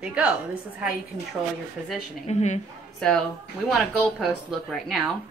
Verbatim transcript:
There you go. This is how you control your positioning. Mm-hmm. So we want a goalpost look right now.